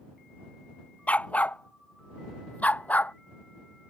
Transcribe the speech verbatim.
(no speech)